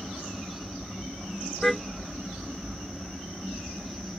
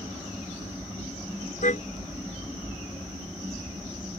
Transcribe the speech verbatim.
(no speech)